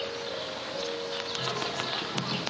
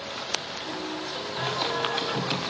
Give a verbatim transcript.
(no speech)